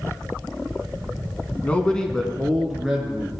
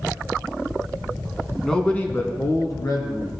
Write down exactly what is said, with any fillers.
Nobody but Old Red Room.